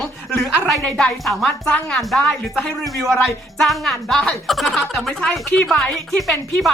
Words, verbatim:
หรืออะไรใดๆสามารถจ้างงานได้หรือจะให้รีวิวอะไรจ้างงานได้นะคะแต่ไม่ใช่พี่ไบค์ที่เป็นพี่ไบ